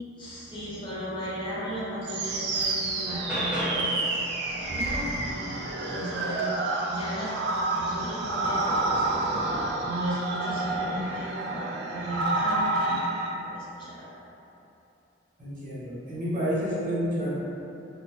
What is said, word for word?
Sì, sono magari ho fatto delle cose sbagliate, e per esempio già da piccoli ho detto questo non lo faccio sempre più più in avanti. Questo cioè Entiendo. En mi país es, es mucha